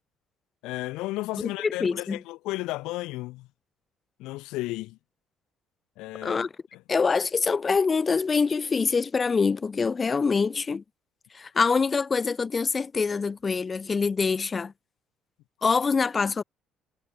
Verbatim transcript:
É, não, não faço a Muito menor ideia, por difícil. exemplo, coelho dá banho? Não sei. Ah, eu acho que são perguntas bem difíceis para mim, porque eu realmente. A única coisa que eu tenho certeza do coelho é que ele deixa ovos na Páscoa.